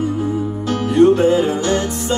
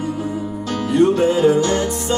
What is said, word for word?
You better let